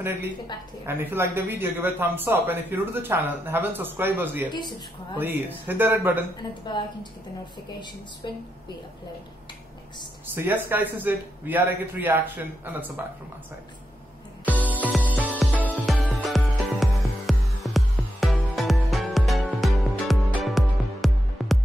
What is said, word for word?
Get back to you. And if you like the video, give a thumbs up. And if you're new to the channel and haven't subscribed us yet, do subscribe. Please hit the red button and hit the bell icon to get the notifications when we upload next. So yes, guys, this is it. We are a Get Reaction, and that's a bye from our side.